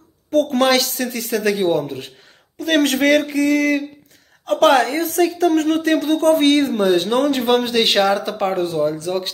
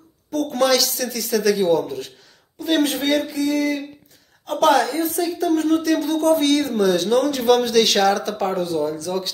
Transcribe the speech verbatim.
pouco mais de cento e setenta quilómetros. Podemos ver que... Opá, eu sei que estamos no tempo do Covid, mas não nos vamos deixar tapar os olhos ao que